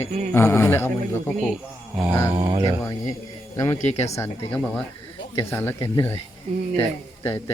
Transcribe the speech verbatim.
ผมก็เลยเอามาอยู่กับพ่อครูอ๋อแกบอกอย่างนี้แล้วเมื่อกี้แกสั่นแต่เขาบอกว่าแกสั่นแล้วแกเหนื่อยแต่แต่